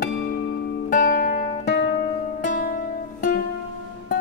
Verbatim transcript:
(no speech)